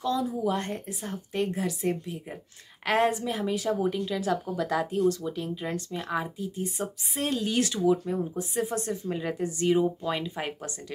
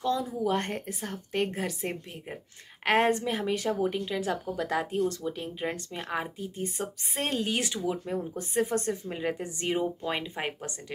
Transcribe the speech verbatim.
कौन हुआ है इस हफ्ते घर से बेघर। एज़ मैं हमेशा वोटिंग ट्रेंड्स आपको बताती हूँ, उस वोटिंग ट्रेंड्स में आरती थी सबसे लीस्ट वोट में, उनको सिर्फ और सिर्फ मिल रहे थे ज़ीरो पॉइंट फाइव परसेंटेज।